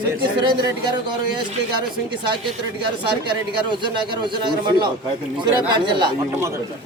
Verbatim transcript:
సుంకి సురేంద్ర రెడ్డి గారు, గౌరవ ఏఎస్పీ గారు, సుంకి సాకేత్ రెడ్డి గారు, సారికా రెడ్డి గారు, హుజూర్ నగర్ హుజూర్ నగర్ మండలం, సూర్యాపేట జిల్లా.